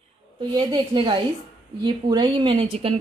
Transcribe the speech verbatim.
तो ये देख ले गाइस, ये पूरा ही मैंने चिकन